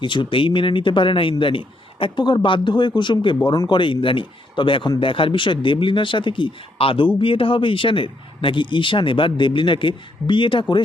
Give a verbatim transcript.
কিছুতেই মেনে নিতে পারে না ইন্দ্রাণী। এক প্রকার বাধ্য হয়ে কুসুমকে বরণ করে ইন্দ্রাণী। তবে এখন দেখার বিষয় দেবলীনার সাথে কি আদৌ বিয়েটা হবে ঈশানের, নাকি ঈশান এবার দেবলীনাকে বিয়েটা করে